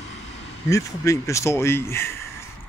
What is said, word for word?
Mit problem består i,